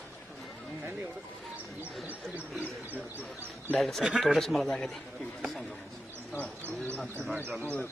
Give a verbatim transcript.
जागा साहेब थोडंसं मला जागा दे.